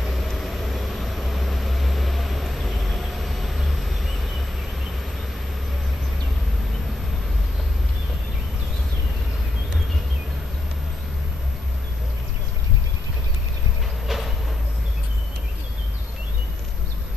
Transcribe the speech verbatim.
(no speech)